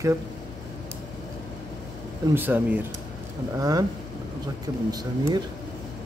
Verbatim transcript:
نركب المسامير. الآن نركب المسامير.